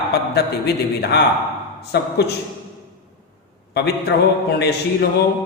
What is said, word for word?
पद्धति विधि विधा सब कुछ पवित्र हो, पुण्यशील हो,